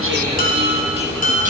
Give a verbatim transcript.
(no speech)